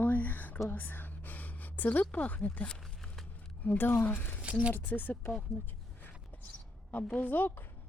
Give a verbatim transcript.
Ой, клас. Це ви пахнете? Да, це нарциси пахнуть. А бузок